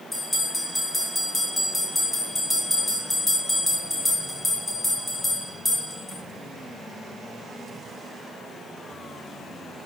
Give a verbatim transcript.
(no speech)